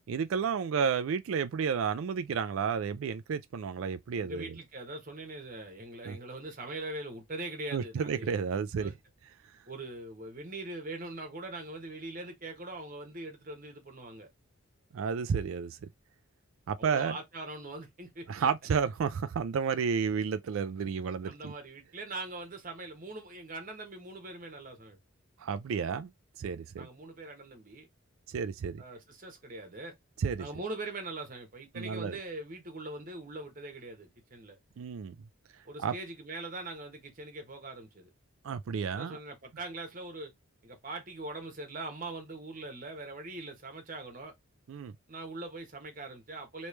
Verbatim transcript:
இதுக்கெல்லாம் உங்க வீட்ல எப்படி அத அனுமதிக்கிறாங்களா? அத எப்படி என்கரேஜ் பண்ணுவாங்களா? எப்படி எங்க அது? வீட்லுக்கு அதான் சொன்னேனே ச எங்கள அ. எங்கள வந்து சமையல் அறையில உட்டதே கிடையாது. விட்டதே நாங்க கிடையாது. அது சரி. ஒரு வெந்நீர் வேணும்னா கூட நாங்க வந்து வெளியிலேருந்து கேட்கணும். அவங்க வந்து எடுத்துட்டு வந்து இது பண்ணுவாங்க. அது சரி, அது சரி. அப்ப அவ்ளோ ஆச்சாரம்ன்னுவாங்க எங்க வீட்ல. ஆச்சாரம் அந்த மாரி இல்லத்துல இருந்து நீங்க அந்த வளர்ந்துருக்கீங்க. மாரி வீட்ல நாங்க வந்து சமையல் மூணு எங்க அண்ணன், தம்பி மூணு பேருமே நல்லா சமைப்போம். அப்படியா? சரி, சரி. நாங்க மூணு பேர் அண்ணன், தம்பி. சரி, சரி. அ சிஸ்டர்ஸ் கிடையாது. சரி, நாங்க சரி. மூணு பேருமே நல்லா சமைப்போம். இத்தனைக்கும் நல்லது. வந்து வீட்டுக்குள்ள வந்து உள்ள விட்டதே கிடையாது கிட்சன்ல. ம். ஒரு அப் ஸ்டேஜ்க்கு மேல தான் நாங்க வந்து கிட்சனுக்கே போக ஆரம்பிச்சது. அப்படியா? அதான் சொன்னேனே பத்தாம் கிளாஸ்ல ஒரு எங்க பாட்டிக்கு உடம்பு சரியில்ல. அம்மா வந்து ஊர்ல இல்ல. வேற வழி இல்ல சமைச்சாகணும். ம். நான் உள்ள போய் சமைக்க ஆரம்பிச்சேன். அப்போலே